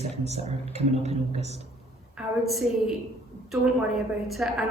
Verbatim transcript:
seconds that are coming up in August? I would say don't worry about it. I